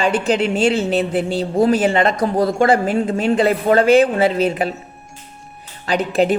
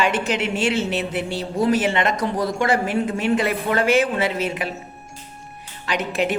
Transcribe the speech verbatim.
அடிக்கடி நீரில் நீந்து நீ பூமியில் நடக்கும்போது கூட மீன் மீன்களைப் போலவே உணர்வீர்கள். அடிக்கடி